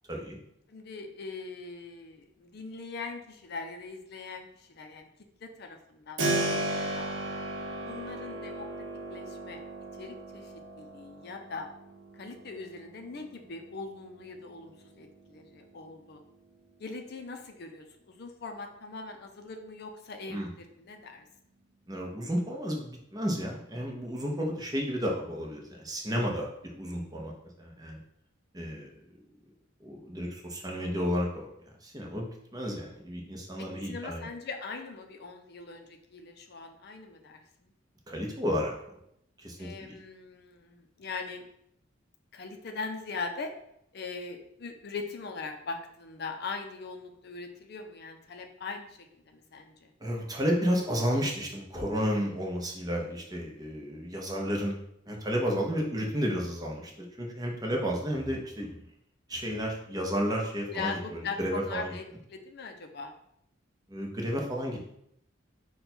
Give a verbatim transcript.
Tabii. Şimdi, eee, dinleyen kişiler ya da izleyen kişiler, yani kitle tarafından bunların demokratikleşme, içerik çeşitliliği ya da kalite üzerinde ne gibi olumlu ya da olumsuz etkileri oldu? Geleceği nasıl görüyorsun? Uzun format tamamen azalır mı yoksa Hımm. evrilir mi? Ne dersin? Iıı, uzun format bitmez ya. Yani, bu uzun formatı şey gibi de alabiliriz, yani sinemada bir uzun format mesela, yani, eee, o direkt sosyal medya olarak da var. Yani sinema bitmez yani. Bir insanlar Peki bir sinema hikâye sence aynı mı bir on yıl öncekiyle şu an aynı mı dersin? Kalite olarak mı? Kesinlikle değil. Emm, yani kaliteden ziyade, eee, ü üretim olarak baktığında aynı yoğunlukta üretiliyor mu? Yani talep aynı şekilde mi sence? Eee, talep biraz azalmıştı işte bu koronanın olmasıyla, işte, eee, yazarların hem talep azaldı ve üretim de biraz azalmıştı. Çünkü hem talep azdı hem de işte şeyler, yazarlar şeye falan Biraz gitti bu böyle greve platformlar falan da gitti. etkiledi mi acaba? Eee, greve falan gitti.